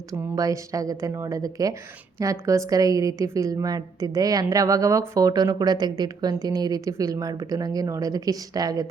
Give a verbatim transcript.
ತುಂಬ ಇಷ್ಟ ಆಗುತ್ತೆ ನೋಡೋದಕ್ಕೆ. ಅದಕ್ಕೋಸ್ಕರ ಈ ರೀತಿ ಫಿಲ್ ಮಾಡ್ತಿದ್ದೆ. ಅಂದರೆ ಅವಾಗವಾಗ ಫೋಟೋನು ಕೂಡ ತೆಗೆದಿಟ್ಕೊತೀನಿ ಈ ರೀತಿ ಫಿಲ್ ಮಾಡಿಬಿಟ್ಟು. ನನಗೆ ನೋಡೋದಕ್ಕೆ ಇಷ್ಟ ಆಗುತ್ತೆ.